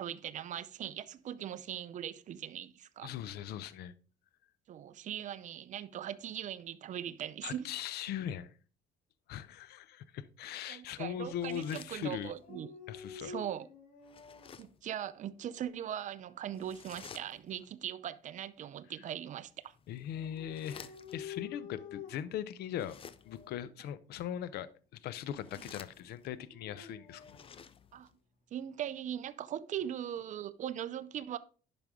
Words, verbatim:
食べたら、まあ、せん、安くてもせんえんぐらいするじゃないですか。そうですね、そうですね。そう、それがね、なんとはちじゅうえんで食べれたんですね。はちじゅうえん。なんか、想像をローカル食絶する堂に、安さ。そう、めっちゃ、めっちゃそれは、あの、感動しました。で、来てよかったなって思って帰りました。えええ、スリランカって全体的にじゃあ、物価、その、そのなんか、場所とかだけじゃなくて全体的に安いんですか？あ、全体的になんかホテルを除けば、